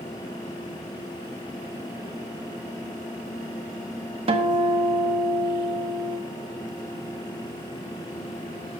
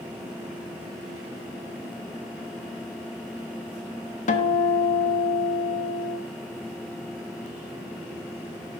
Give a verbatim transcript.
(no speech)